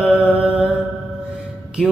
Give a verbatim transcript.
क्यों